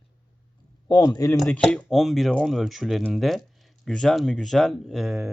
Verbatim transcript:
on. Elimdeki on bire on ölçülerinde güzel mi güzel e,